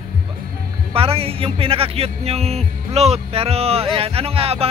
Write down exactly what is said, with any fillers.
Parang yung pinaka-cute yung float, pero ayan, ano nga abang